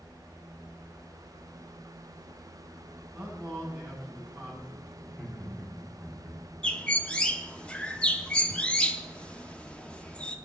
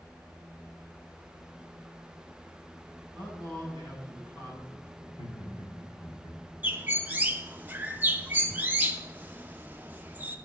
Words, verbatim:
Not long after the conflict,